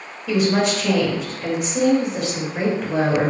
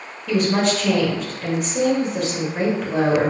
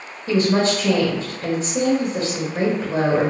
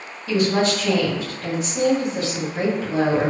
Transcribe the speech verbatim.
He was much changed, and it seemed as if some great blow or